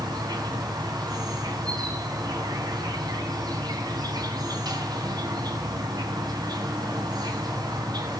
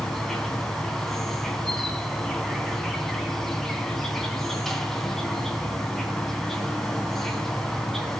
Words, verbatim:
(no speech)